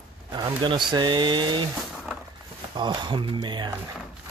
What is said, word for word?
I'm gonna say, oh man.